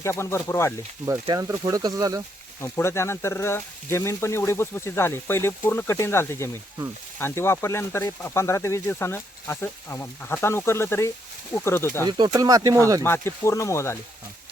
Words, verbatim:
पण भरपूर वाढले. बरं, त्यानंतर पुढं कसं झालं? पुढे त्यानंतर जमीन पण एवढी भुसभुशीत झाली. पहिले पूर्ण कठीण झाली जमीन आणि ती वापरल्यानंतर पंधरा ते वीस दिवसानं असं हातानं उकरलं तरी उकरत होतं. टोटल माती मऊ झाली, माती पूर्ण मऊ झाली.